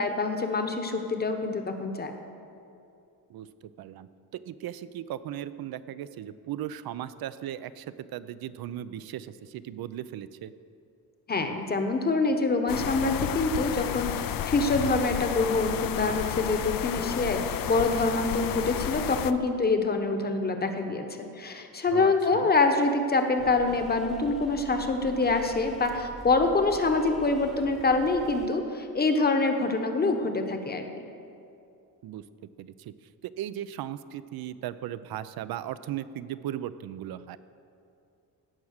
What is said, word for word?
বা হচ্ছে মানসিক শক্তিটাও কিন্তু তখন চায়। বুঝতে পারলাম। তো ইতিহাসে কি কখনো এরকম দেখা গেছে যে পুরো সমাজটা আসলে একসাথে তাদের যে ধর্মীয় বিশ্বাস আছে সেটি বদলে ফেলেছে? হ্যাঁ, যেমন ধরুন এই যে রোমান সাম্রাজ্যে কিন্তু যখন খ্রিষ্ট ধর্মের একটা গড়ে ওঠে বা হচ্ছে যে দক্ষিণ এশিয়ায় বড় ধর্মান্তর ঘটেছিল তখন কিন্তু এই ধরনের উদাহরণগুলো দেখা গিয়েছে। ও সাধারণত আচ্ছা। রাজনৈতিক চাপের কারণে বা নতুন কোনো শাসক যদি আসে বা বড় কোনো সামাজিক পরিবর্তনের কারণেই কিন্তু এই ধরনের ঘটনাগুলো ঘটে থাকে আরকি। বুঝতে পেরেছি। তো এই যে সংস্কৃতি, তারপরে ভাষা বা অর্থনৈতিক যে পরিবর্তনগুলো হয়